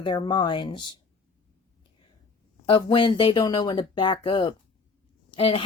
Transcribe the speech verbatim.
their minds of when they don't know when to back up and